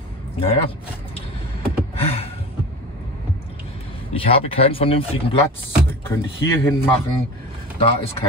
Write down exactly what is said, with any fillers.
Naja, ich habe keinen vernünftigen Platz. Könnte ich hier hin machen, da ist kein